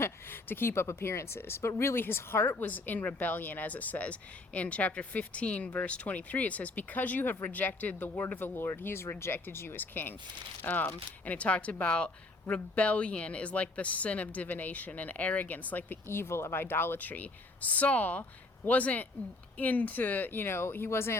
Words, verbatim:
to keep up appearances. But really his heart was in rebellion, as it says in chapter fifteen, verse twenty-three. It says, because you have rejected the word of the Lord, he has rejected you as king. Um, and it talked about rebellion is like the sin of divination, and arrogance like the evil of idolatry. Saul wasn't into, you know, he wasn't